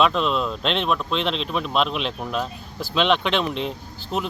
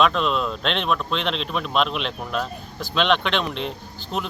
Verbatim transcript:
water drainage water పోయేదానికి ఎటువంటి మార్గం లేకుండా స్మెల్ అక్కడే ఉండి స్కూల్